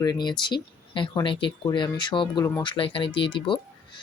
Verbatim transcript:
করে নিয়েছি। এখন এক এক করে আমি সবগুলো মশলা এখানে দিয়ে দিব।